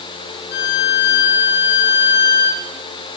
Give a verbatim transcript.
(no speech)